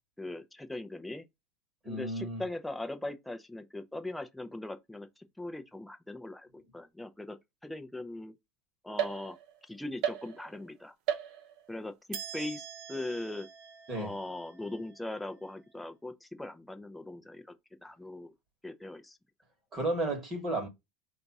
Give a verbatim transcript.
그 최저임금이. 근데 음. 식당에서 아르바이트 하시는 그 서빙하시는 분들 같은 경우는 칫불이 조금 안 되는 걸로 알고 있거든요. 그래서 최저임금 어 기준이 쪼끔 다릅니다. 그래서 팁 베이스 네. 어 노동자라고 하기도 하고 팁을 안 받는 노동자 이렇게 나누게 되어 있습니다. 그러면은 팁을 안